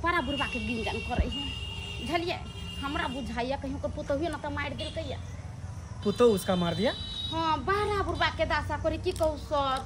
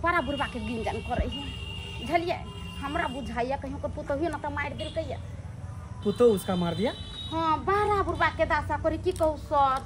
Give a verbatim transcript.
पारा बुढ़वा के गिनगन करे है बुझलिए हमरा बुझाइया कहीं को पुतोही न त मार देलकै पुतो उसका मार दिया हां बारह बुढ़वा के दासा करे की कहू सर